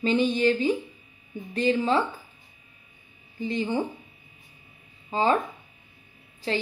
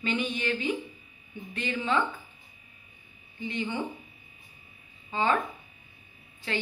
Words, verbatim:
मैंने ये भी डेढ़ मग ली हूँ और